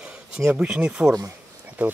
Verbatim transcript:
с необычной формы. Это вот